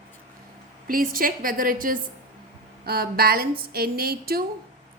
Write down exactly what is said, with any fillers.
Please check whether it is uh, balanced N A two